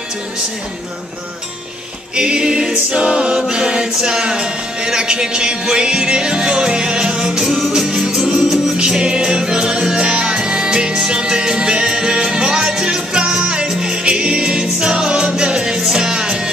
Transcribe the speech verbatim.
In my mind, it's all that time, and I can't keep waiting for you. Ooh, ooh, Caroline, make something better hard to find. It's all the time.